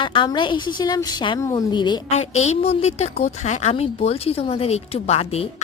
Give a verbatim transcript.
আর আমরা এসেছিলাম শ্যাম মন্দিরে। আর এই মন্দিরটা কোথায় আমি বলছি তোমাদের একটু বাদে।